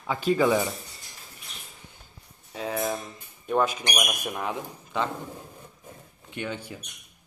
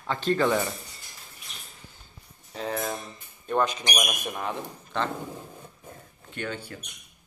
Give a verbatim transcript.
Aqui, galera, é, eu acho que não vai nascer nada, tá? Porque aqui, ó,